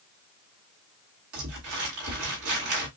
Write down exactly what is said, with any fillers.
(no speech)